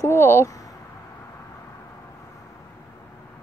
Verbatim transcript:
Cool.